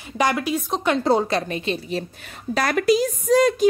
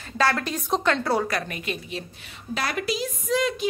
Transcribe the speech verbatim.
Diabetes को control करने के लिए। डायबिटीज़ की